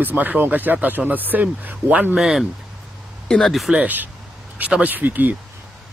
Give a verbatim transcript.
Mahlonga xi ta xona same one man in the flesh xi ta va xi fikile